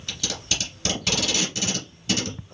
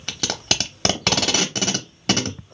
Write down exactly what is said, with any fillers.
(no speech)